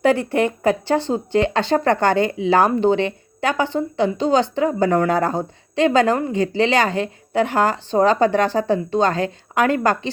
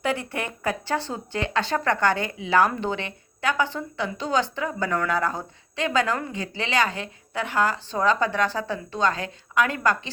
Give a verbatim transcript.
तर इथे कच्च्या सूतचे अशा प्रकारे लांब दोरे त्यापासून तंतुवस्त्र बनवणार आहोत. ते बनवून घेतलेले आहे. तर हा सोळा पदराचा तंतू आहे आणि बाकी